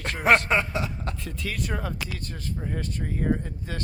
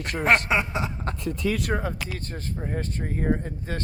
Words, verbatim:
teachers, to teacher of teachers for history here in this